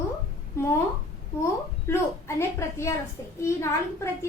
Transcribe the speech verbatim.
మో ఉ లు అనే ప్రత్యయాలు వస్తాయి. ఈ నాలుగు ప్రత్యయాలు